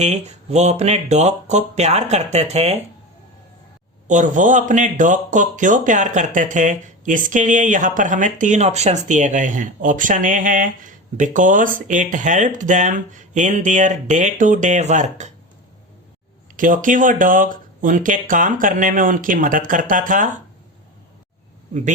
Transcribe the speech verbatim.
वो अपने डॉग को प्यार करते थे और वो अपने डॉग को क्यों प्यार करते थे, इसके लिए यहाँ पर हमें तीन ऑप्शंस दिए गए हैं। ऑप्शन ए है because it helped them in their day to day work, क्योंकि वो डॉग उनके काम करने में उनकी मदद करता था।